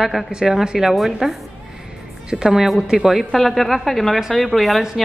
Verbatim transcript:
Que se dan así la vuelta. Se está muy agustico. Ahí está la terraza, que no voy a salir porque ya la enseñé